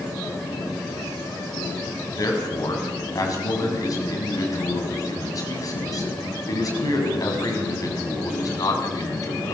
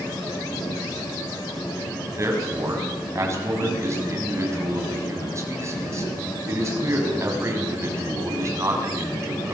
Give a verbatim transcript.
Therefore, as woman is an individual of the human species, it is clear that every individual is not an individual